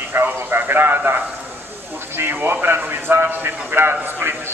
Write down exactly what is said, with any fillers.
ovoga grada, uz čiju obranu i zaštitu grad Split